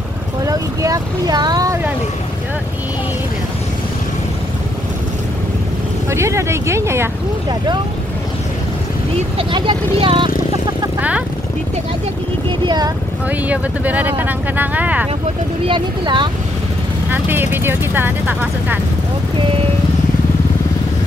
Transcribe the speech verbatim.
Follow I G aku ya, Rani. Yoi. Oh, dia udah ada I G-nya ya? Udah dong. Di tag aja ke dia. Hah? Di tag aja ke I G dia. Oh iya, betul, biar oh. ada kenang-kenangan ya. Yang foto durian itulah. Nanti video kita nanti tak masukkan. Oke. Okay.